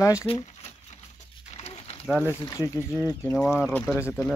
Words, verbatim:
Ashley, dale ese chiqui chiqui, no van a romper ese teléfono.